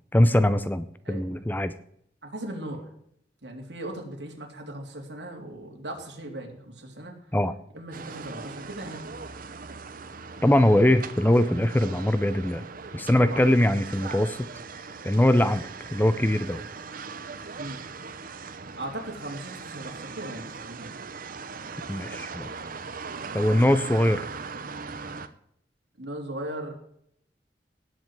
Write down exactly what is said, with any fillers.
كم سنة مثلا في ال- في العادي؟ على حسب النوع. يعني في قطط بتعيش معاك لحد خمستاشر سنة، وده أقصى شيء باين خمستاشر سنة. اه. إما ستة سبعتاشر كده يعني. طبعا هو ايه في الاول وفي الاخر الاعمار بيد الله، بس انا بتكلم يعني في المتوسط، ان هو اللي عندك اللي هو الكبير ده. مم. أعتقد خمستاشر سبعتاشر كده يعني في الحدود دي. ماشي. طب والنوع الصغير؟ النوع الصغير